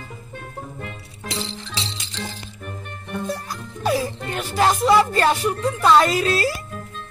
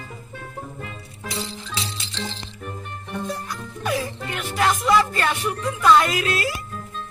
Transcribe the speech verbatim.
Yus dah suap dia sutun tairi.